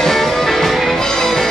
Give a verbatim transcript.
(no speech)